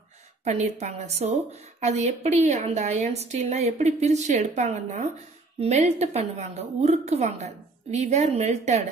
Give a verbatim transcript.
பண்ணியிருப்பாங்க. ஸோ அது எப்படி அந்த அயன் ஸ்டீல்னால் எப்படி பிரித்து எடுப்பாங்கன்னா மெல்ட் பண்ணுவாங்க, உருக்குவாங்க. We were melted